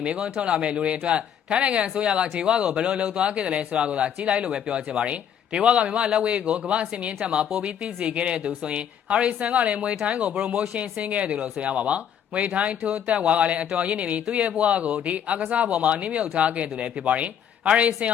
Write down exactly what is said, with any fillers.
美国ထုတ်လာမဲ့လူတွေအတွက်ထိုင်းနိုင်ငံအစိုးရကဒေဝကိုဘယ်လိုလုပ်သွားခဲ့တယ်လဲဆိုတာကိုသာကြီးလိုက်လို့ပဲပြောချင်ပါတယ်ဒေဝကမြန်မာလက်ဝဲကိုကမ္ဘာစင်မြင့်ထက်မှာပိုပြီးသိစေခဲ့တဲ့သူဆိုရင်ဟာရီဆန်ကလည်းမွေထိုင်းကို promotion ဆင်းခဲ့တယ်လို့ဆိုရမှာပါမွေထိုင်းထိုးသက်ဝါကလည်းအတော်ရင်းနေပြီးသူ့ရဲ့ဘဝကိုဒီအကစားပေါ်မှာနှိမ့်မြုပ်ထားခဲ့သူလည်းဖြစ်ပါတယ်ဟာရီဆန်